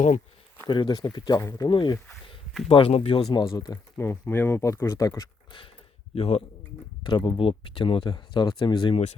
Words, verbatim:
періодично підтягувати. Ну і бажано б його змазувати. Ну, в моєму випадку вже також його треба було б підтягнути. Зараз цим і займуся.